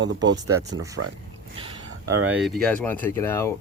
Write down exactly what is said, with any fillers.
all the boats that's in the front. All right, if you guys want to take it out,